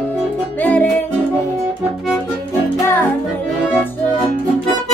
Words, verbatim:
merengue, dominicano,